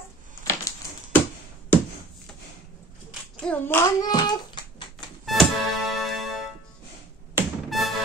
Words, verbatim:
Limones.